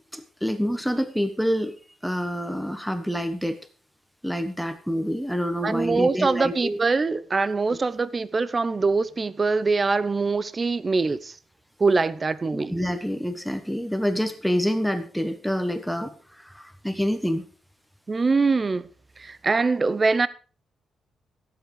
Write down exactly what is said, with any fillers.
Like most of the people uh, have liked it, like that movie. I don't know And why did most they of the like it. people, and most of the people from those people, they are mostly males who like that movie. Exactly, exactly. They were just praising that director like a like anything. Hmm. And when I